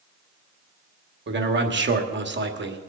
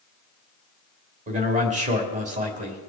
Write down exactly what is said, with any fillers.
We're gonna run short most likely.